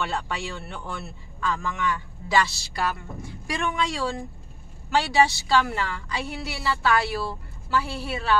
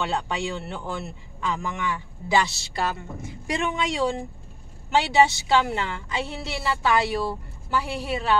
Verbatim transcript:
Wala pa yun noon, uh, mga dashcam. Pero ngayon, may dashcam na, ay hindi na tayo mahihirap